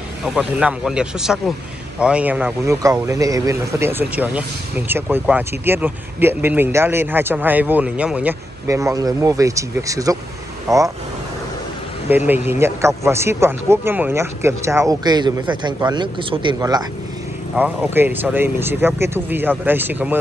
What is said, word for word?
Ông con thứ năm, con đẹp xuất sắc luôn. Đó, anh em nào có nhu cầu liên hệ bên Phát Điện Xuân Trường nhé. Mình sẽ quay qua chi tiết luôn. Điện bên mình đã lên hai trăm hai mươi vôn rồi nhé mọi người nhé. Bên mọi người mua về chỉ việc sử dụng. Đó. Bên mình thì nhận cọc và ship toàn quốc nhé mọi người nhé. Kiểm tra ok rồi mới phải thanh toán những cái số tiền còn lại. Đó, ok thì sau đây mình xin phép kết thúc video tại đây. Xin cảm ơn.